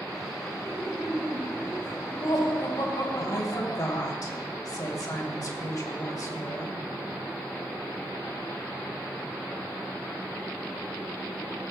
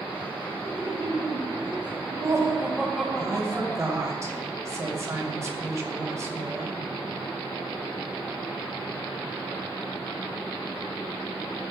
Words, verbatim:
I forgot, said Simon Scrooge once more.